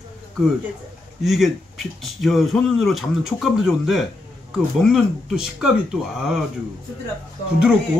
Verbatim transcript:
그 이게 피, 저 손으로 잡는 촉감도 좋은데 그 먹는 또 식감이 또 아주 부드럽고